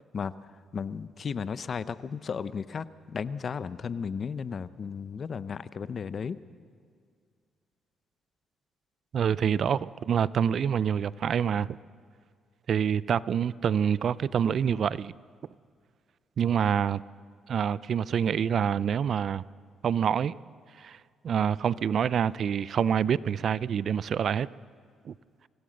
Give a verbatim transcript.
mà mà khi mà nói sai tao cũng sợ bị người khác đánh giá bản thân mình ấy, nên là ừ, rất là ngại cái vấn đề đấy. Ừ thì đó cũng là tâm lý mà nhiều người gặp phải mà. Thì ta cũng từng có cái tâm lý như vậy. Nhưng mà à, khi mà suy nghĩ là nếu mà không nói, à, không chịu nói ra thì không ai biết mình sai cái gì để mà sửa lại hết.